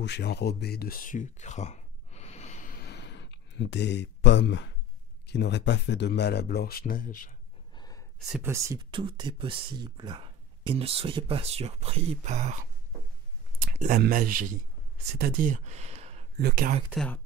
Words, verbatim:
rouges et enrobées de sucre, des pommes qui n'auraient pas fait de mal à Blanche-Neige. C'est possible, tout est possible. Et ne soyez pas surpris par la magie, c'est-à-dire le caractère